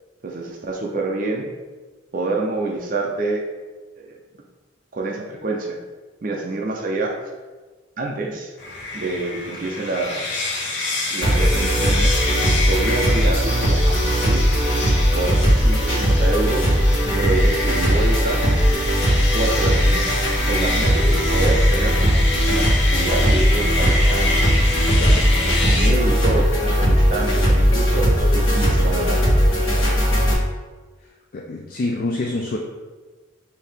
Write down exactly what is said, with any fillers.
Entonces está súper bien poder movilizarte con esa frecuencia. Mira, sin ir más allá, antes de que empiece la, la preselección, podrías ir a Cusco por ciento ochenta euros, pero tu vuelta cuatro solamente poder tener una actividad de vuelta con dinero y todo, están incluso es muchísimo barato. Sí, Rusia es un suelo.